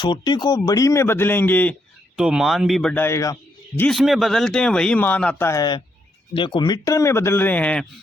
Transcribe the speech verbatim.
छोटी को बड़ी में बदलेंगे तो मान भी बढ़ाएगा। जिसमें बदलते हैं वही मान आता है। देखो मीटर में बदल रहे हैं